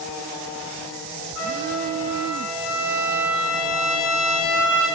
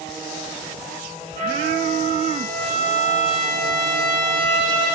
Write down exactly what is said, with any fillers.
(no speech)